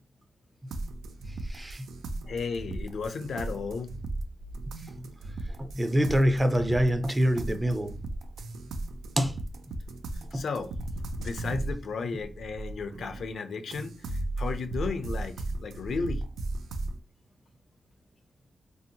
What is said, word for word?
Hey, it wasn't that old. It literally had a giant tear in the middle. So, besides the project and your caffeine addiction, how are you doing? Like, like really?